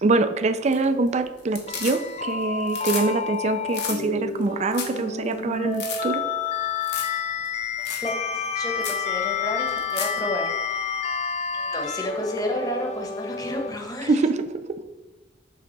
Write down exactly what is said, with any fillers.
Bueno, ¿crees que hay algún pa platillo que te llame la atención, que consideres como raro, que te gustaría probar en el futuro? Platillo que considere raro y que quiera probar. No, si lo considero raro, pues no lo quiero probar.